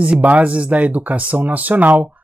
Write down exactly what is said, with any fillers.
e bases da educação nacional,